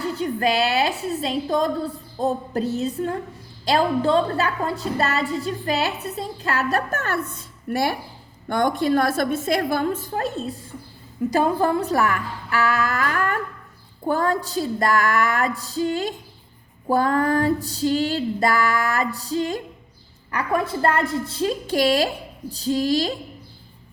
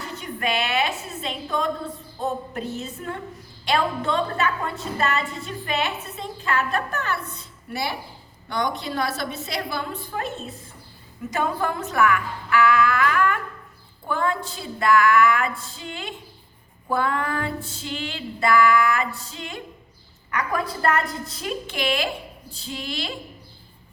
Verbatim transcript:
de vértices em todo o prisma é o dobro da quantidade de vértices em cada base, né? O que nós observamos foi isso. Então, vamos lá. A quantidade, quantidade, a quantidade de quê? De